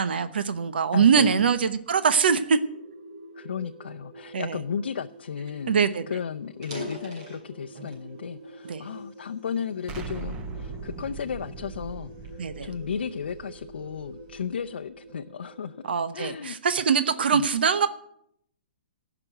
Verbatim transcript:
잖아요. 그래서 뭔가 없는 맞습니다. 에너지도 끌어다 쓰는. 그러니까요. 약간 네. 무기 같은 네네네. 그런 예 의상이 그렇게 될 수가 있는데 네. 아 다음번에는 그래도 좀 그 컨셉에 맞춰서 네네. 좀 미리 계획하시고 준비하셔야겠네요. 아 네. 사실 근데 또 그런 음. 부담감